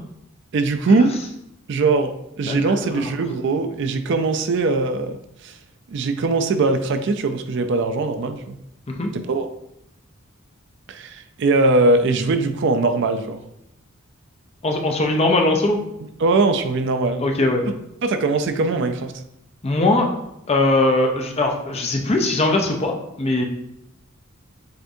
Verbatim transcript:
Et du coup, genre, j'ai lancé le jeu, gros, et j'ai commencé, euh, j'ai commencé bah, à le craquer, tu vois, parce que j'avais pas d'argent, normal, tu vois. Mhm. J'étais pauvre. Et, euh, et jouer du coup en normal, genre. En, en survie normale, en solo? Ouais, en survie normale. Ok, ouais. Toi, t'as commencé comment Minecraft? Moi, euh, je, alors, je sais plus si j'inverse ou pas, mais